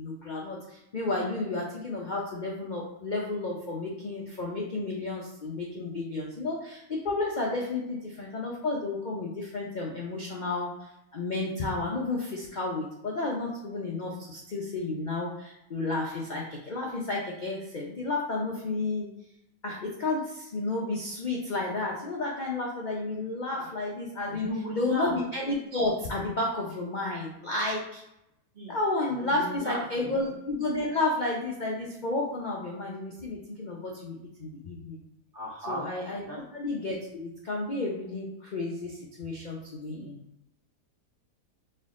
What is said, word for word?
know groundnut. Meanwhile you you are thinking of how to level up level up for making from making millions to making billions. You know, the problems are definitely different, and of course they will come with different um, emotional, and mental, and even physical weight. But that's not even enough to still say you now you laugh inside keke. Laugh inside keke sef. The laughter no fit, ah, it can't, you know, be sweet like that. You know that kind of laughter that you laugh like this, and then You will there will not be laugh. any thoughts at the back of your mind. Like See, that one, you laugh will inside laugh. keke, you go you go dey laugh like this, like this for one corner of your mind. You will still be thinking of what you will eat in the evening. So Aha. I, I That totally get you. It can be a really crazy situation to be in.